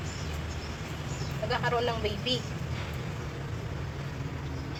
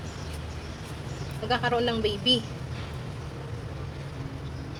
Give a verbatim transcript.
magkakaroon ng baby.